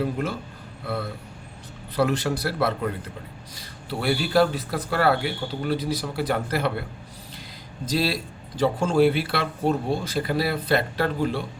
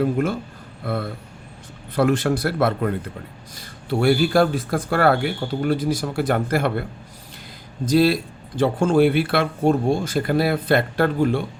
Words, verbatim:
প্রবলেমগুলো solution set বার করে নিতে পারি। তো ওয়েভি কার্ভ ডিসকাস করার আগে কতগুলো জিনিস আমাকে জানতে হবে যে যখন ওয়েভি কার্ভ করব সেখানে ফ্যাক্টরগুলো